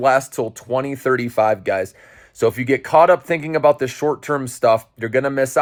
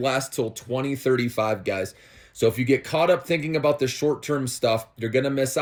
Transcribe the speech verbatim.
last till twenty thirty-five, guys. So if you get caught up thinking about the short-term stuff, you're going to miss out.